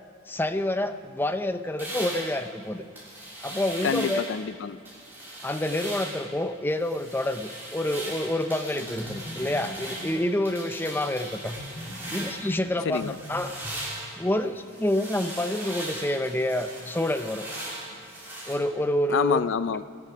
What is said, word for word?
சரிவர வரையறுக்கிறதுக்கு உதவியா இருக்க போகுது. அப்போ அந்த நிறுவனத்திற்கும் ஏதோ ஒரு தொடர்பு, ஒரு ஒரு பங்களிப்பு இருக்குது இல்லையா? இது ஒரு விஷயமாக இருக்கட்டும். இந்த விஷயத்துல பார்த்தோம்னா ஒரு நம்ம பகிர்ந்து கொண்டு செய்ய வேண்டிய சூழல் வரும். ஒரு ஒரு